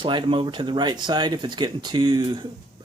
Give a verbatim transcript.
slide them over to the right side if it's getting too